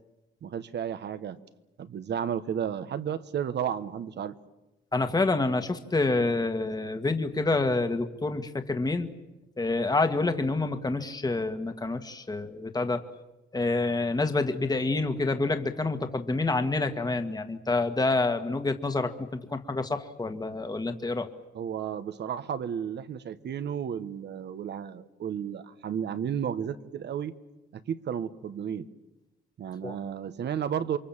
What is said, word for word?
ما كانش فيه اي حاجه. طب ازاي عملوا كده؟ لحد دلوقتي سر طبعا، محدش عارف. انا فعلا انا شفت آه، فيديو كده لدكتور مش فاكر مين، آه، قعد يقول لك ان هم ما كانوش آه، ما كانوش آه، بتاع ده آه، ناس بد- بدائيين وكده. بيقول لك ده كانوا متقدمين عننا كمان. يعني انت ده من وجهة نظرك ممكن تكون حاجة صح ولا ولا انت ايه رأيك؟ هو بصراحه باللي احنا شايفينه وال... والع... والعاملين عاملين معجزات كتير قوي، اكيد كانوا متقدمين. يعني سمعنا برضو